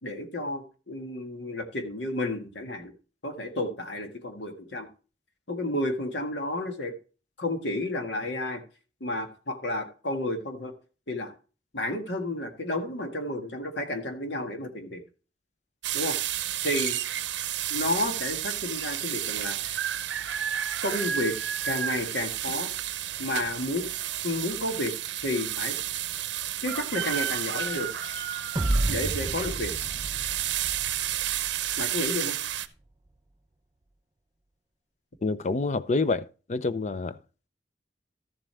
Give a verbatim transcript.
để cho um, lập trình như mình chẳng hạn có thể tồn tại là chỉ còn mười phần trăm. Có cái mười phần trăm đó nó sẽ không chỉ rằng là a i mà hoặc là con người không thôi, thì là bản thân là cái đống mà trong mười phần trăm nó phải cạnh tranh với nhau để mà tìm việc, đúng không? Thì nó sẽ phát sinh ra cái việc rằng là công việc càng ngày càng khó, mà muốn muốn có việc thì phải cái cách là càng ngày càng giỏi mới được để để có được việc. Mày có nghĩ gì không? Nhưng cũng hợp lý vậy. Nói chung là